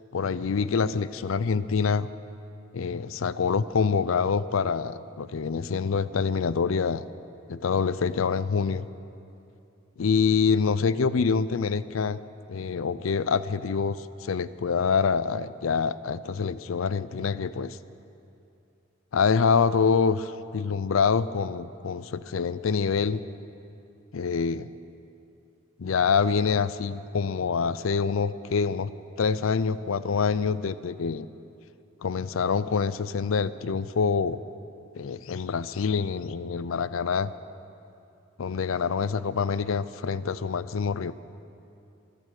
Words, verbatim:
Por allí vi que la selección argentina eh, sacó los convocados para lo que viene siendo esta eliminatoria, esta doble fecha ahora en junio. Y no sé qué opinión te merezca eh, o qué adjetivos se les pueda dar a, a, ya a esta selección argentina que pues ha dejado a todos vislumbrados con, con su excelente nivel. Eh, ya viene así como hace unos, ¿qué? unos tres años, cuatro años desde que comenzaron con esa senda del triunfo eh, en Brasil, en, en el Maracaná, donde ganaron esa Copa América frente a su máximo rival.